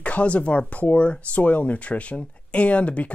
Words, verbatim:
because of our poor soil nutrition and because